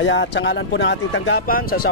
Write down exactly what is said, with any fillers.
Kaya sa ngalan po ng ating tanggapan, sa